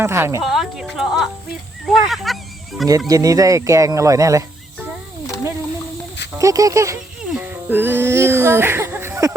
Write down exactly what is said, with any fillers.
ข้างทางเนี่ยกี่เคราะห์ว้าเย็นเย็นนี้ได้แกงอร่อยแน่เลยใช่ไม่รู้ไม่รู้ไม่รู้แกแกแก